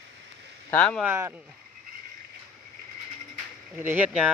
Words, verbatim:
ถามว่าสิได้เฮ็ดหยัง